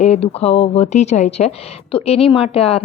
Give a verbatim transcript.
એ દુખાવો વધી જાય છે, તો એની માટે આ